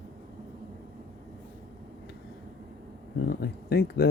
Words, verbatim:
Well, I think that